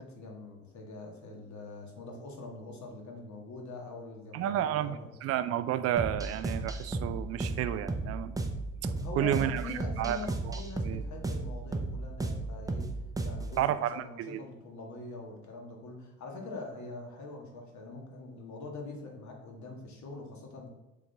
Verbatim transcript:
في جا في ال اسمه ده في أسرة من الأسر اللي كانت موجودة أو لا الجوازات لا انا ب- لا الموضوع ده يعني بحسه مش حلو يعني أنا كل هو يومين اعمل في ناس في معاك في ناس بتحب المواضيع دي كلها إن هي تبقى إيه، يعني في تعرف على ناس مثلا جديدة. أنشطة طلابية والكلام ده كله. على فكرة هي حلوة مش وحشة، يعني ممكن الموضوع ده بيفرق معاك قدام في الشغل، وخاصة